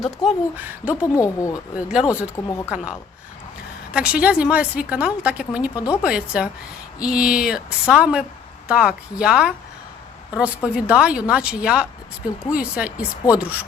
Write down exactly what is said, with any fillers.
додаткову допомогу для розвитку мого каналу. Так що я знімаю свій канал так, як мені подобається, і саме так я розповідаю, наче я спілкуюся із подружкою.